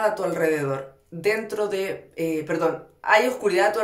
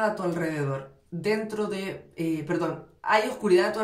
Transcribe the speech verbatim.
a tu alrededor, dentro de, eh, perdón, hay oscuridad a tu